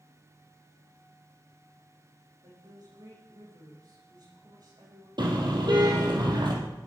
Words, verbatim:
like those great rivers whose course everyone